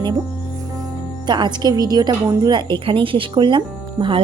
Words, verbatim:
নেব। তো আজকে ভিডিওটা বন্ধুরা এখানেই শেষ করলাম। ভালো